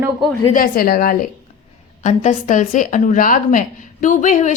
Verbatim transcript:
को हृदय से लगा ले। अंतःस्थल से अनुराग में डूबे हुए